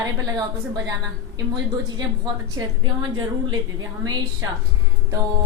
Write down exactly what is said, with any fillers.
पे लगा होता उसे बजाना, ये मुझे दो चीजें बहुत अच्छी लगती थी और मैं जरूर लेती थी हमेशा। तो